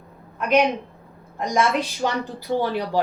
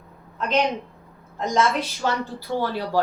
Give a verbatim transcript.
Again, a lavish one to throw on your body.